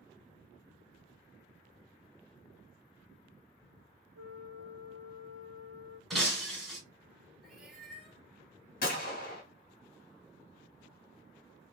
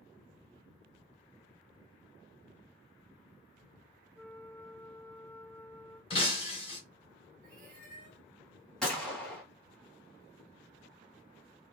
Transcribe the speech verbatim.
(no speech)